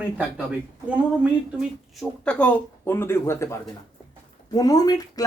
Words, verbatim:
Minute থাকতে হবে। পনেরো মিনিট তুমি চোখটাকেও অন্যদিকে ঘোরাতে পারবে না। পনেরো মিনিট